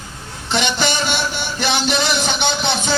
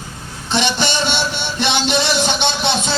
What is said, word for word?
खरं तर हे आंदोलन सकाळपासून